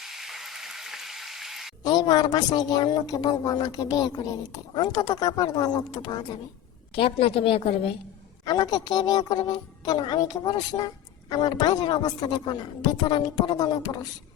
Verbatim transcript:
এইবার বাসায় গিয়ে আম্মুকে বলবো আমাকে বিয়ে করে দিতে, অন্তত কাপড় ধোয়ার লোক তো পাওয়া যাবে। কে আপনাকে বিয়ে করবে? আমাকে কে বিয়ে করবে? কেন আমি কি পুরুষ না? আমার বাইরের অবস্থা দেখো না, ভেতর আমি পুরোদমে পুরুষ।